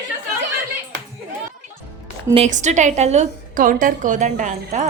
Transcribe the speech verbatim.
Next title counter ಕೋದಂಡ ಅಂತ.